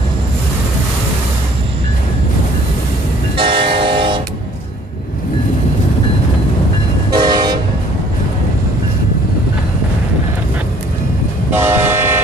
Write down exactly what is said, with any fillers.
(no speech)